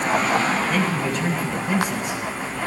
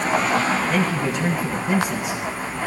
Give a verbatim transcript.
Thank you, return for the princess.